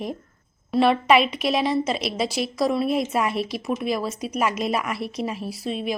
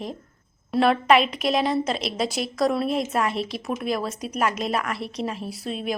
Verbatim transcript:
आहे. Nut tight केल्यानंतर एकदा चेक करून घ्यायचं आहे की फूट व्यवस्थित लागलेला आहे की नाही, सुई व्यवस्थित